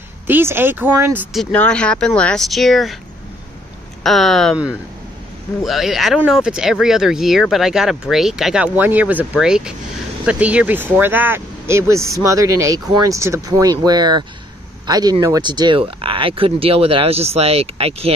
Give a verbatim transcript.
These acorns did not happen last year. Um, I don't know if it's every other year, but I got a break. I got one year was a break, but the year before that, it was smothered in acorns to the point where I didn't know what to do. I couldn't deal with it. I was just like, I can't.